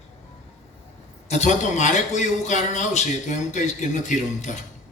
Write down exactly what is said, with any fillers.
અથવા તો મારે કોઈ એવું કારણ આવશે તો એમ કહીશ કે નથી રમતા.